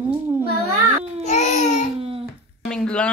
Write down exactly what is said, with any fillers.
Mama.